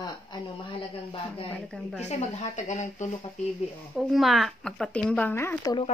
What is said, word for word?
Uh, ano, mahalagang bagay. Mahalagang bagay. Kasi maghatag ng tulo ka T V, oh. Ugma, magpatimbang na, tulo ka